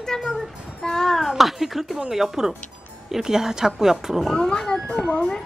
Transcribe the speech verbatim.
혼자 먹었다. 아, 그렇게 먹는 거 옆으로. 이렇게 잡고 옆으로. 엄마 나 또 먹을